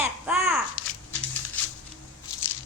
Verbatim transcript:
แบบว่า